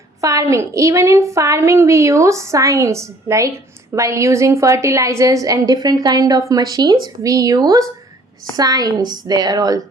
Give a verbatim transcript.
Farming. Even in farming we use science, like while using fertilizers and different kind of machines we use science there all.